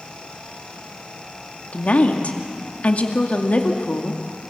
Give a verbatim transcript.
Tonight, and you go to Liverpool